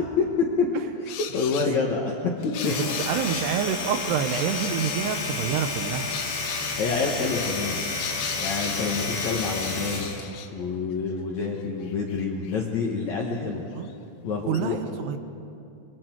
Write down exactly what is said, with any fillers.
والله جدع. انا مش عارف اكره العيال دي لان دي عيال صغيره كلها. هي عيال حلوه كمان يعني انت لما بتتكلم على رمضان وجافي وبدري والناس دي العيال دي حلوه كلها عيال صغيره.